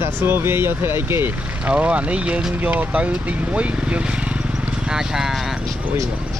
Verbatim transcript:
Dạ xua về vô thưa ấy kì. Ồ, anh ấy dương vô tới tim muối dương ai thà ui